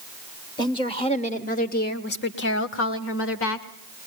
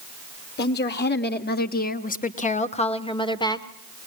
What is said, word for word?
Bend your head a minute, Mother dear, whispered Carol, calling her mother back.